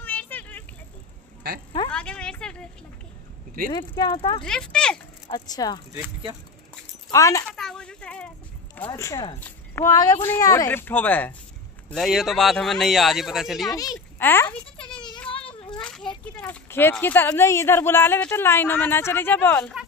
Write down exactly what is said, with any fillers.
मेरे से ड्रिफ्ट लगी है? आगे मेरे से ड्रिफ्ट लगी। ड्रिफ्ट क्या होता? ड्रिफ्ट अच्छा ड्रिफ्ट क्या आना अच्छा वो आगे को नहीं आ रहा ड्रिफ्ट हो गए ले ये तो बात हमें नहीं आज ही पता चली है। खेत की तरफ खेत की तरफ नहीं इधर बुला ले बेटा लाइनों में ना चले जा बॉल।